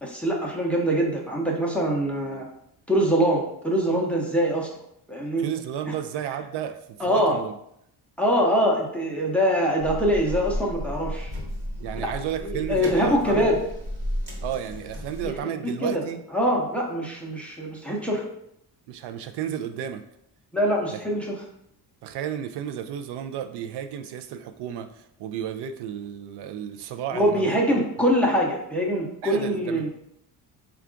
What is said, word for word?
بس لا، افلام جامده جدا. عندك مثلا آه، طور الظلام. طور الظلام ده ازاي اصلا؟ طيور فاهمني؟ الظلام ده ازاي عدى في, في وقت اه ال... اه اه انت، ده ده طلع ازاي اصلا ما تعرفش. يعني عايز اقول لك فيلم كده ارهاب لو اتعمل. والكباب. اه يعني الافلام دي لو اتعملت في كده، دلوقتي اه لا، مش مش مستحيل تشوفها. مش ه... مش هتنزل قدامك. لا لا، مستحيل لكن نشوفها. تخيل ان فيلم زي طول الظلام ده بيهاجم سياسة الحكومة، وبيوريك ال- الصراع هو اللي موجود. بيهاجم كل حاجه، بيهاجم ايوه ده, ده كل.